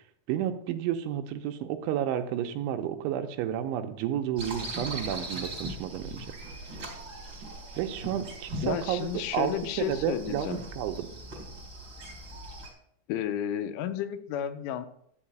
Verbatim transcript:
Beni bir diyorsun hatırlıyorsun o kadar arkadaşım vardı, o kadar çevrem vardı. Cıvıl cıvıl bir insandım ben bununla tanışmadan önce. Ve şu an kimse kaldı. Şöyle bir şey söyleyeceğim. Yalnız kaldım. Ee, öncelikle Yan,